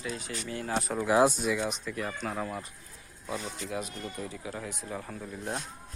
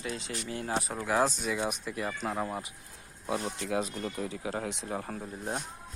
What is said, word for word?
এই সেই মেইন আসল গাছ, যে গাছ থেকে আপনার আমার পরবর্তী গাছগুলো তৈরি করা হয়েছিল। আলহামদুলিল্লাহ।